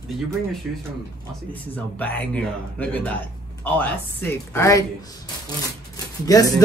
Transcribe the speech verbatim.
Did you bring your shoes from Aussie? This is a banger. Yeah, look yeah, at that. Oh, that's sick. Alright. Guess